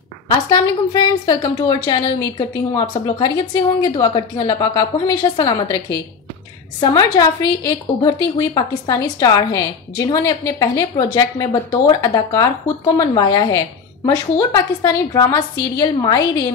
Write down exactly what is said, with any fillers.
अस्सलाम वालेकुम friends, welcome to our channel. उम्मीद करती हूँ आप सब लोग खैरियत से होंगे। दुआ करती हूँ अल्लाह पाक आपको हमेशा सलामत रखे। समर जाफरी एक उभरती हुई पाकिस्तानी स्टार हैं जिन्होंने अपने पहले प्रोजेक्ट में बतौर अदाकार खुद को मनवाया है। मशहूर पाकिस्तानी ड्रामा सीरियल माई रेम